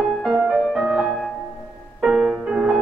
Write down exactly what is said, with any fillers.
(no speech)